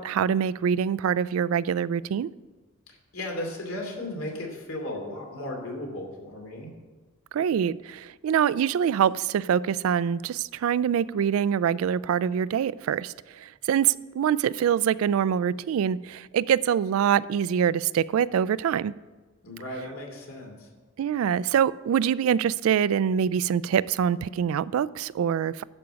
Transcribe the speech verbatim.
how to make reading part of your regular routine? Yeah, the suggestions make it feel a lot more doable for me. Great. You know, it usually helps to focus on just trying to make reading a regular part of your day at first, since once it feels like a normal routine, it gets a lot easier to stick with over time. Right, that makes sense. Yeah. So, would you be interested in maybe some tips on picking out books or